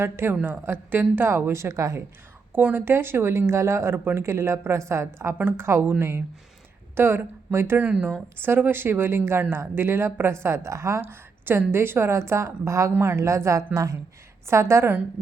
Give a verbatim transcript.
ठेवणं अत्यंत आवश्यक आहे. कोणत्या शिवलिंगाला अर्पण केलेला प्रसाद आपण खाऊ नये? तर मैत्रिणींनो, सर्व शिवलिंगांना दिलेला प्रसाद हा चंदेश्वराचा भाग मानला जात नाही. साधारण